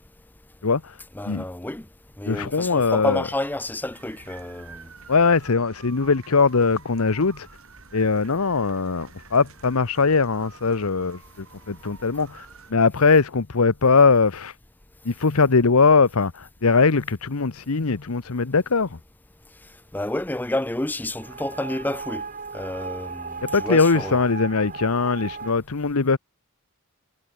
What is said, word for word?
Tu vois? Bah Ils- oui, mais Le euh, de toute façon, front, on fera pas euh, marche arrière, c'est ça le truc. euh. ouais, ouais, c'est c'est une nouvelle corde euh, qu'on ajoute. Et euh, non, non, euh, on fera pas marche arrière, hein, ça je, je te le concède totalement. Mais après, est-ce qu'on pourrait pas. euh, pff, il faut faire des lois, enfin des règles que tout le monde signe et tout le monde se mette d'accord. Bah ouais, mais regarde, les Russes, ils sont tout le temps en train de les bafouer. Euh, Il n'y a pas tu que vois, les sur... Russes, hein, les Américains, les Chinois, tout le monde les bat.